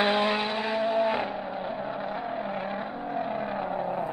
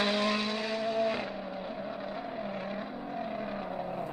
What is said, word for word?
(no speech)